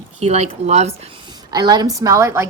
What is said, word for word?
He like loves, I let him smell it like